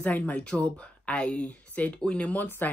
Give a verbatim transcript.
resigned my job. I said, oh, in a month's time